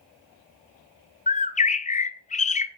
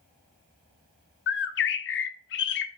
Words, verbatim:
(no speech)